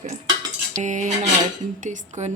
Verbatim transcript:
నవాటిని తీసుకొని